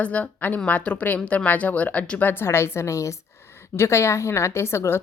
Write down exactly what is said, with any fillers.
आणि मातृप्रेम तर माझ्यावर अजिबात झाडायचं नाहीयेस. जे काही आहे ना ते सगळं